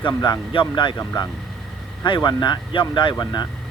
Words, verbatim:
กำลังย่อมได้กำลังให้วรรณะย่อมได้วรรณะ